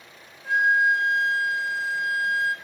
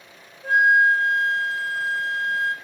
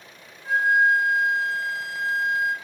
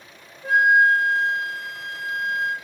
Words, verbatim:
(no speech)